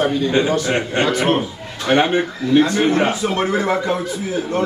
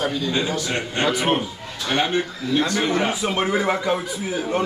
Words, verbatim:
And I make we need somebody when they work out with you.